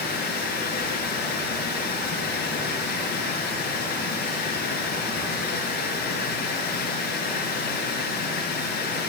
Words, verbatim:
(no speech)